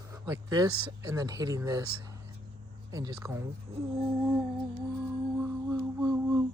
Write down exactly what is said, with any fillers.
like this and then hitting this and just going woo, woo, woo, woo.